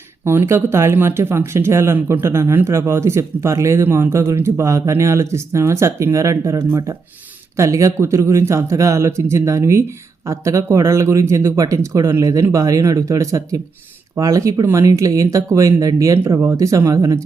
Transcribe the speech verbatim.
మౌనికకు తాళి మార్చే ఫంక్షన్ చేయాలనుకుంటున్నాను అని ప్రభావతి చెప్తుంది. పర్లేదు, మౌనిక గురించి బాగానే ఆలోచిస్తున్నామని సత్యం గారు అంటారనమాట. తల్లిగా కూతురు గురించి అంతగా ఆలోచించిన దానివి అత్తగా కోడళ్ళ గురించి ఎందుకు పట్టించుకోవడం లేదని భార్యను అడుగుతాడు సత్యం. వాళ్ళకి ఇప్పుడు మన ఇంట్లో ఏం తక్కువైందండి అని ప్రభావతి సమాధానం